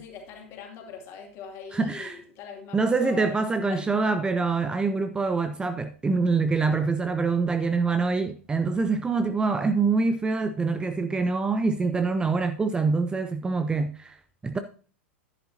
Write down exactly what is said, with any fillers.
Si te están esperando, pero sabes que vas a ir y está la misma No sé si te persona. pasa con yoga, pero hay un grupo de WhatsApp en el que la profesora pregunta quiénes van hoy. Entonces es como tipo, es muy feo tener que decir que no y sin tener una buena excusa. Entonces es como que está.